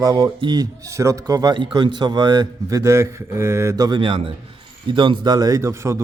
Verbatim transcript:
I środkowa i końcowy wydech do wymiany. Idąc dalej do przodu